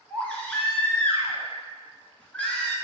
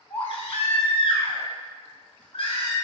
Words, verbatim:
(no speech)